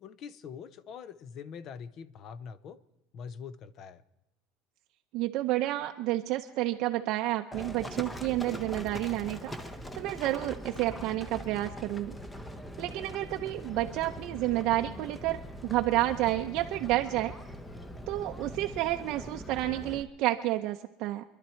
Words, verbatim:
उनकी सोच और जिम्मेदारी की भावना को मजबूत करता है। ये तो बड़ा दिलचस्प तरीका बताया आपने बच्चों के अंदर जिम्मेदारी लाने का। तो मैं जरूर इसे अपनाने का प्रयास करूंगी। लेकिन अगर कभी बच्चा अपनी जिम्मेदारी को लेकर घबरा जाए या फिर डर जाए, तो उसे सहज महसूस कराने के लिए क्या किया जा सकता है?